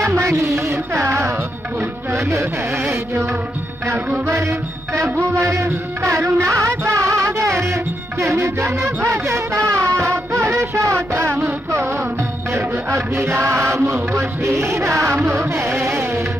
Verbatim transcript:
मणि सा उज्ज्वल है जो रघुवर प्रभुवर करुणा सागर जन जन भजता पुरुषोत्तम को जग अभिराम वो श्री राम है।